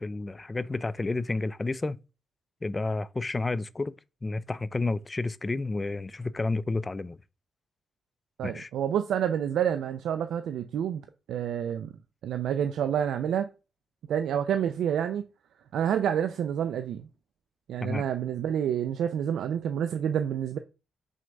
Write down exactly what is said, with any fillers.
في الحاجات بتاعة الإيديتنج الحديثة، يبقى خش معايا ديسكورد، نفتح مكالمة وتشير سكرين ونشوف الكلام ده كله تعلمه لي. طيب ماشي. هو بص انا بالنسبه لي لما ان شاء الله قناه اليوتيوب آه لما اجي ان شاء الله انا اعملها تاني او اكمل فيها يعني، انا هرجع لنفس النظام القديم. يعني تمام. انا بالنسبه لي انا شايف النظام القديم كان مناسب جدا بالنسبه لي.